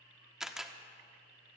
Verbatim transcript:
(no speech)